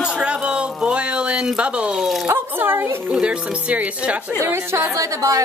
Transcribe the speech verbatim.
Trouble boil in bubble. Oh, sorry. Oh, there's some serious chocolate. There is chocolate at the bottom.